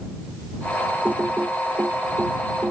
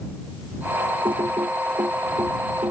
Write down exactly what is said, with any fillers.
(no speech)